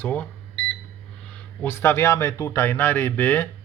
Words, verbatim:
Ustawiamy tutaj na ryby.